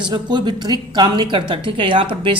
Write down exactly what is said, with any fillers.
इसमें कोई भी ट्रिक काम नहीं करता, ठीक है। यहाँ पर बेसिक